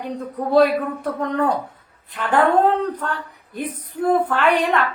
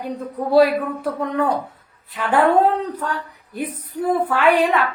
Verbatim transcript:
কিন্তু খুবই গুরুত্বপূর্ণ সাধারণ ইসমু ফাইল